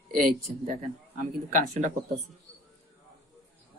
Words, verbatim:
এই দেখেন আমি কিন্তু কানেকশনটা করতেছি।